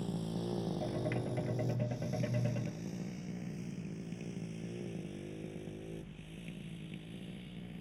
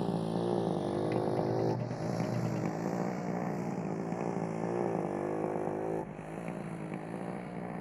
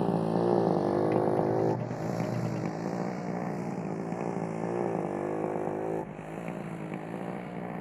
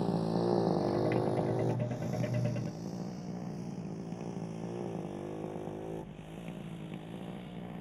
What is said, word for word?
(no speech)